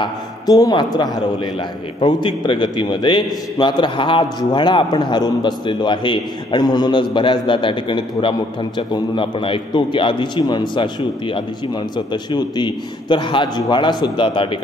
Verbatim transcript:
तो मात्र हरवलेला आहे। भौतिक प्रगतीमध्ये मात्र हा जिव्हाळा आपण हरवून बसलेलो आहे आणि म्हणूनच बऱ्याचदा त्या ठिकाणी थोरा मोठ्यांच्या तोंडून आपण ऐकतो की आधीची माणसं अशी होती, आधीची माणसं तशी होती, तर हा जिव्हाळा सुद्धा त्या ठिकाणी